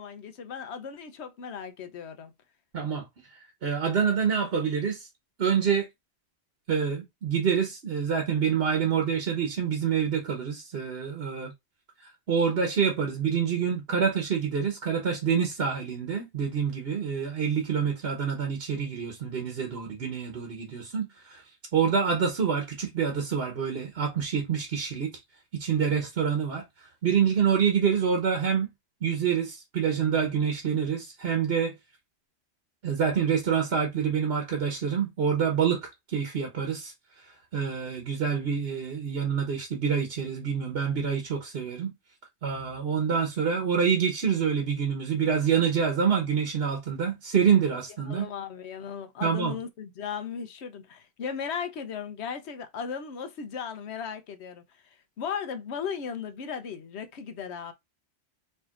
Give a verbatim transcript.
zaman geçir? Ben Adana'yı çok merak ediyorum. Tamam. Ee, Adana'da ne yapabiliriz? Önce e, gideriz. E, zaten benim ailem orada yaşadığı için bizim evde kalırız. E, e, orada şey yaparız. Birinci gün Karataş'a gideriz. Karataş deniz sahilinde. Dediğim gibi e, elli kilometre Adana'dan içeri giriyorsun. Denize doğru, güneye doğru gidiyorsun. Orada adası var. Küçük bir adası var. Böyle altmış yetmiş kişilik. İçinde restoranı var. Birinci gün oraya gideriz. Orada hem yüzeriz, plajında güneşleniriz. Hem de zaten restoran sahipleri benim arkadaşlarım. Orada balık keyfi yaparız. Ee, güzel bir e, yanına da işte bira içeriz. Bilmiyorum, ben birayı çok severim. Aa, ondan sonra orayı geçiririz öyle bir günümüzü. Biraz yanacağız ama güneşin altında. Serindir Yanalım aslında. abi, yanalım. Tamam. Adana'nın sıcağı meşhurdur. Ya merak ediyorum. Gerçekten Adana'nın o sıcağını merak ediyorum. Bu arada balın yanında bira değil, rakı gider abi.